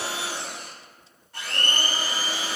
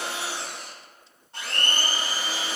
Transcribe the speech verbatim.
(no speech)